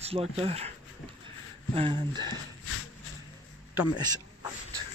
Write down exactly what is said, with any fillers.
like that, and dumbass out.